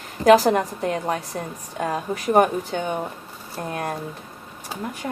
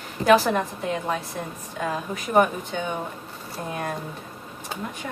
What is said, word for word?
They also announced that they had licensed uh, Hoshiwa Uto and I'm not sure